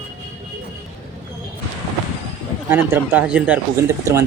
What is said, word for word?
అనంతరం తహసీల్దార్కు వినతిపత్రం